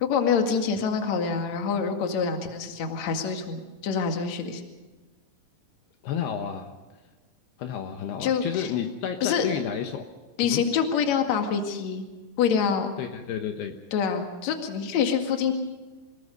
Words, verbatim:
如果没有金钱上的考量，然后如果只有两天的时间，我还是会出，就是还是会去旅行。很好啊，很好啊，很好啊。就就是你在在对于不是你来说，旅嗯哼，行就不一定要搭飞机，不一定要，对对对对对，对啊，就你可以去附近，